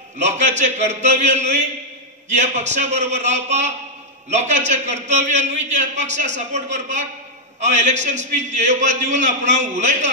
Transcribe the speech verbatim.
लोकांचे कर्तव्य न्हय की ह्या पक्षा बरोबर रावपाक, लोकांचे कर्तव्य न्हय की ह्या पक्षाक सपोर्ट करपाक हांव इलेक्शन स्पीच येवपाक दिवन आपण उलयता।